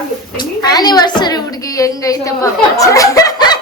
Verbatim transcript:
anniversary ಹುಡುಗಿ ಹೆಂಗೈತೆ ಪಾಪ